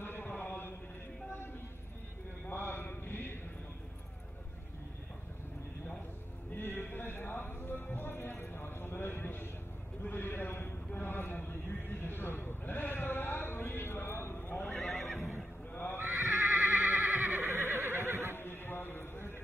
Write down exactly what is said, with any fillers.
Et le treize mars, première déclaration de la République. Nouvelle déclaration des buts et des choses. La oui, voilà, on va.